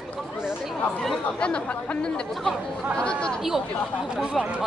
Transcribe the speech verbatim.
내가 맨날 봤는데 못 찾고. 이거 어때요? 이거 뭘 안 봐?